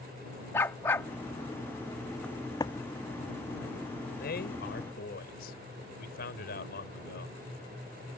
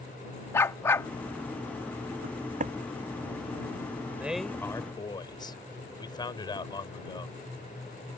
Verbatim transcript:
They are boys. We found it out long ago.